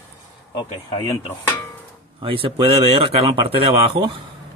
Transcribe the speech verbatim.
Ok, ahí entró. Ahí se puede ver acá en la parte de abajo